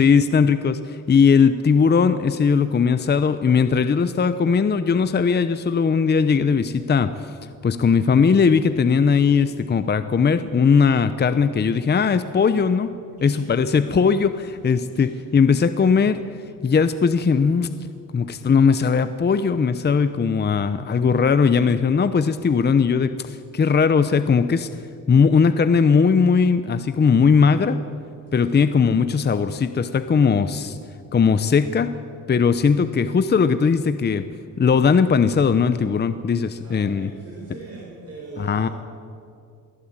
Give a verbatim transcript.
Sí, están ricos. Y el tiburón, ese yo lo comí asado. Y mientras yo lo estaba comiendo, yo no sabía, yo solo un día llegué de visita, pues con mi familia y vi que tenían ahí, este, como para comer, una carne que yo dije, ah, es pollo, ¿no? Eso parece pollo. Este, y empecé a comer y ya después dije, mmm, como que esto no me sabe a pollo, me sabe como a algo raro. Y ya me dijeron, no, pues es tiburón. Y yo de, qué raro, o sea, como que es una carne muy, muy, así como muy magra, pero tiene como mucho saborcito, está como, como seca, pero siento que justo lo que tú dijiste, que lo dan empanizado, ¿no? El tiburón, dices, en... Ah,